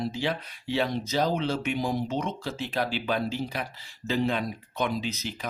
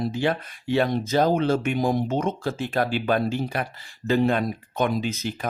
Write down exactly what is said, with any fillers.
dia yang jauh lebih memburuk ketika dibandingkan dengan kondisi kamu